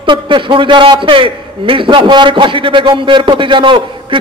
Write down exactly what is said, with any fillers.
উত্তরসূরি যারা আছে মির্জা ফখরুল খালিদ বেগমদের প্রতি যেন